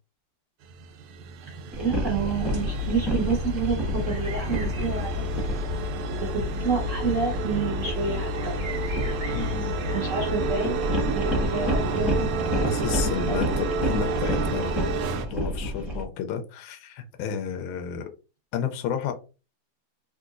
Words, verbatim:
لا أنا مش مش بالبصل اللي أنا بفضل اللحمة المسلوقة على فكرة، بس بتطلع أحلى من المشوية حتى. مش عارفة ازاي بس بتبقى حاسس إن التتبيلة بتاعتها بيحطوها في الشوربة وكده. آه، أنا بصراحة